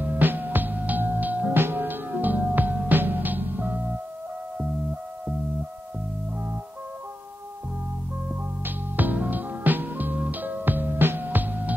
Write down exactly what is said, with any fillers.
(no speech)